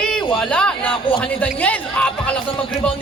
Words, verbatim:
Wala, nakuha ni Daniel. Apakalakas na mag-rebound.